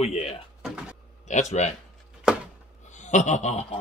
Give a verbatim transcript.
Oh yeah, that's right.